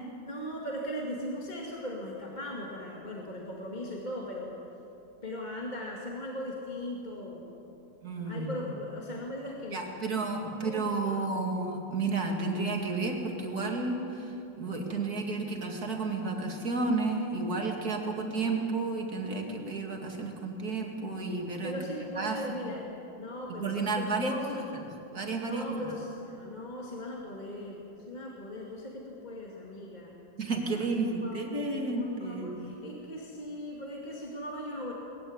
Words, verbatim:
No, pero es que les decimos eso, pero nos escapamos, para, bueno, por el compromiso y todo, pero, pero anda, hacemos algo distinto. Mm. Ay, pero, o sea, no me digas que... Ya, pero, pero, mira, tendría que ver, porque igual tendría que ver que calzara con mis vacaciones, igual queda poco tiempo y tendría que pedir vacaciones con tiempo y ver el si caso, no, y coordinar varias cosas, varias, varias no, cosas. No, si van a poder, si van a poder, yo sé que tú puedes, amiga. ¿Quieres? Es que sí, porque es que si tú no vas, yo no voy.